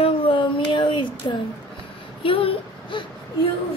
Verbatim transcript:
Romeo is done. You, you